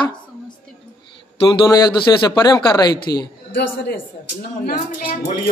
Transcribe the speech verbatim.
तुम दोनों एक दूसरे से प्रेम कर रही थी दूसरे से।